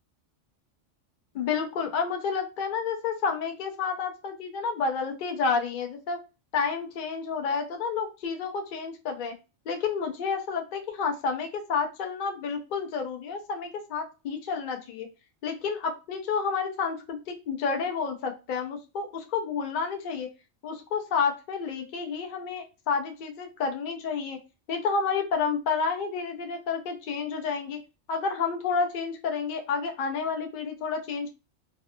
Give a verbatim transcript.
बिल्कुल। और मुझे लगता है ना, जैसे समय के साथ आजकल चीजें ना बदलती जा रही है, जैसे टाइम चेंज हो रहा है तो ना लोग चीजों को चेंज कर रहे हैं। लेकिन मुझे ऐसा लगता है कि हाँ, समय के साथ चलना बिल्कुल जरूरी है और समय के साथ ही चलना चाहिए। लेकिन अपनी जो हमारी सांस्कृतिक जड़ें बोल सकते हैं हम, उसको उसको भूलना नहीं चाहिए। उसको साथ में लेके ही हमें सारी चीजें करनी चाहिए। नहीं तो हमारी परंपरा ही धीरे धीरे करके चेंज हो जाएंगी। अगर हम थोड़ा चेंज करेंगे, आगे आने वाली पीढ़ी थोड़ा चेंज